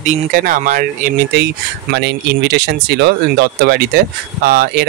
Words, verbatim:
দিনকে না আমার এমনিতেই মানে ইনভিটেশন ছিল দত্ত বাড়িতে। এর